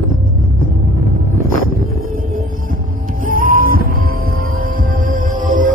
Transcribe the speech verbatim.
(no speech)